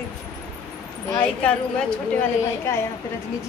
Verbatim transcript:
भाई का रूम है, छोटे वाले भाई का। यहाँ पे रजनी जी